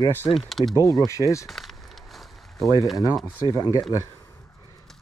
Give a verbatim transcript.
progressing. My bulrushes, believe it or not. I'll see if I can get the